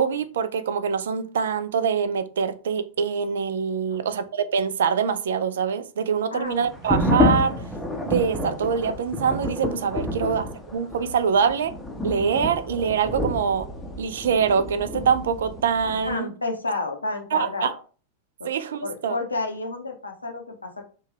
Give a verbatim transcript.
hobby porque como que no son tanto de meterte en el o sea, de pensar demasiado, ¿sabes? De que uno termina de trabajar, de estar todo el día pensando y dice: "Pues, a ver, quiero hacer como un hobby saludable, leer y leer algo como ligero, que no esté tampoco tan Tan pesado, tan cargado. Sí, Por por justo. porque ahí es donde pasa lo que pasa